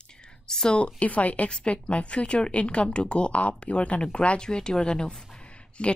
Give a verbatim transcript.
So if I expect my future income to go up, you are going to graduate, you are going to get